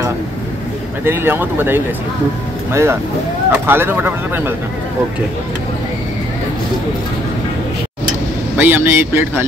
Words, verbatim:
मैं तेरी ले आऊँगा, तू बताइए कैसी है, मजेगा। अब खा ले तो फटाफट से मिलता। ओके भाई हमने एक प्लेट खा ली।